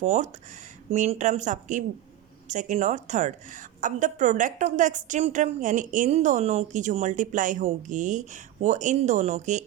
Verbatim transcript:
Fourth, mean terms आपकी second और third. अब the product of the extreme term यानी इन दोनों की जो मल्टीप्लाई होगी वो इन दोनों के